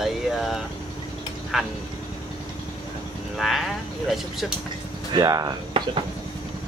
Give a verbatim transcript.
Lại uh, hành, lá với lại xúc xích. Dạ.